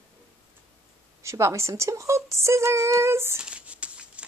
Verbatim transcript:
She bought me some Tim Holtz scissors.